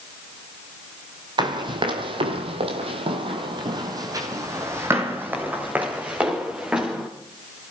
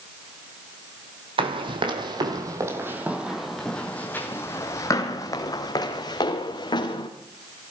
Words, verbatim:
(no speech)